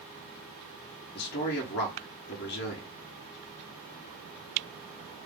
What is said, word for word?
The story of Rock, the Brazilian.